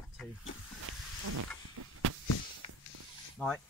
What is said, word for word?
Thì rồi